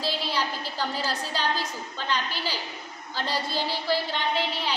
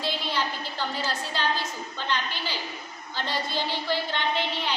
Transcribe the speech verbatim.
નહીં આપી કે તમને રસીદ આપીશું પણ આપી નહીં અને હજુ એની કોઈ ગ્રાન્ટ નહીં